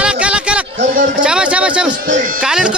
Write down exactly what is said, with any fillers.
शाबाश शाबाश शाबाश.